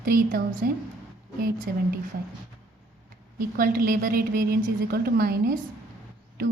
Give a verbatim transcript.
three thousand eight hundred seventy-five equal to labor rate variance is equal to minus